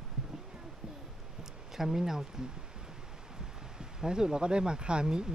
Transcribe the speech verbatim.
คามินากิในที่สุดเราก็ได้มาคามิ